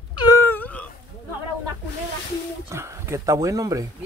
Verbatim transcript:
No habrá una culebra aquí mucha. Que está bueno, hombre.